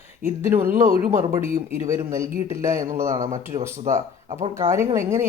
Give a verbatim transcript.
ഇതിനുള്ള ഒരു മറുപടിയും ഇരുവരും നൽകിയിട്ടില്ല എന്നുള്ളതാണ് മറ്റൊരു വസ്തുത. അപ്പോൾ കാര്യങ്ങൾ എങ്ങനെ